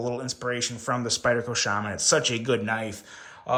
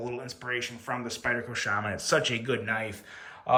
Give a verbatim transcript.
A little inspiration from the Spyderco Shaman. It's such a good knife.